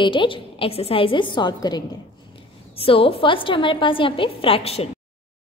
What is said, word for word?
Related exercises solve करेंगे। सो so, first हमारे पास यहाँ पे फ्रैक्शन